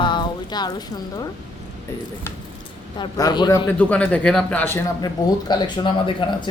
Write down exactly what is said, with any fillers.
ওইটা আরো সুন্দর। এই যে দেখেন, তারপরে আপনি দোকানে দেখেন, আপনি আসেন, আপনি বহুত কালেকশন আমাদের এখানে আছে।